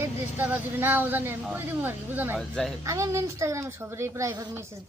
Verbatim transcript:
দেশটা বা যদি নাও জানি আমি কই দিমু আর কি বুঝা নাই আমি ইনস্টাগ্রামে সবারই প্রাইভেট মেসেজ